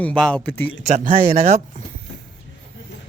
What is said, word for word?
บ่าวปิติจัดให้นะครับ